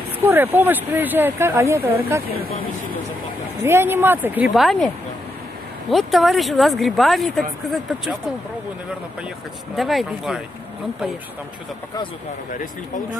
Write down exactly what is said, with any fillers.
Скорая помощь приезжает. А нет, как? Реанимация. Грибами? Вот товарищ у нас грибами, так сказать, почувствовал. Я попробую, наверное, поехать на Давай, трамвай. Беги. Он поехал. Там что-то показывают, наверное, если не получится.